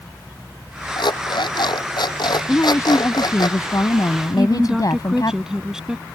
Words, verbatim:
You know, I think empathy is a strong amendment, maybe to death from Doctor Pritchett had respect